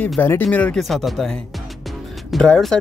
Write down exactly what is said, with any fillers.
Vanity mirror के साथ आता है। Driver side